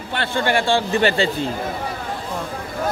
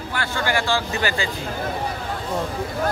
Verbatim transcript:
পাঁচশো টাকা তো দিবে চাইছি।